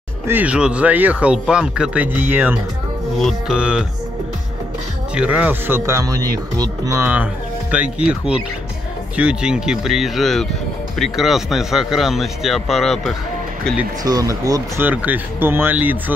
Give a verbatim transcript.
Видишь, вот заехал пан Катедиен. Вот э, терраса там у них. Вот на таких вот тетеньки приезжают в прекрасной сохранности аппаратах коллекционных. Вот церковь помолиться